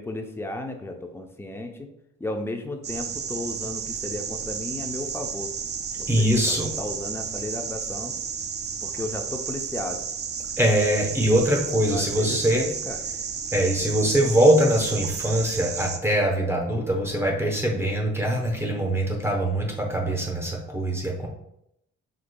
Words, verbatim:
policiar, né, que eu já estou consciente, e ao mesmo tempo estou usando o que seria contra mim a meu favor. Isso. Está usando essa lei da atração porque eu já estou policiado. É, e outra coisa, se você, é, se você volta na sua infância até a vida adulta, você vai percebendo que ah, naquele momento eu estava muito com a cabeça nessa coisa e